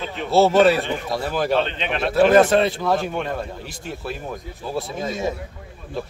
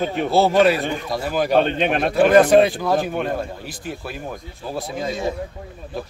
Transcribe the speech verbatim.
Ovo mora izgubiti, ali nemoj ga... Ja sam reći mlađi, ovo ne valja. Isti je koji moj. Mogo sam ja izgubiti. Dok